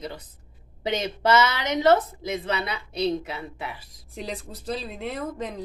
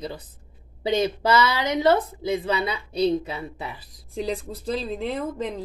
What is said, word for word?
negros. Prepárenlos, les van a encantar. Si les gustó el video, denle